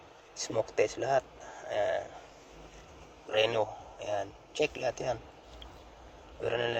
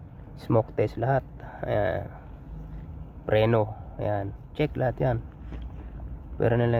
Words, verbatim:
smoke test lahat. Ayan. Preno, ayan, check lahat yan. Pero na